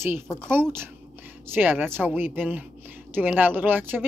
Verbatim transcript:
C for coat. So yeah, that's how we've been doing that little activity.